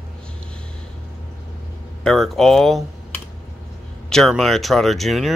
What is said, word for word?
Eric All, Jeremiah Trotter Junior